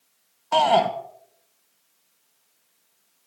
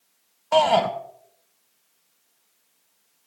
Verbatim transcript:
(no speech)